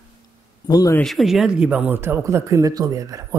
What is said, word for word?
Bunların hiçbir cihat gibi ama o kadar kıymetli oluyor böyle.